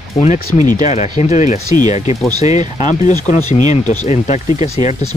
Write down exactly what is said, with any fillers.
un ex militar, agente de la C I A, que posee amplios conocimientos en tácticas y artes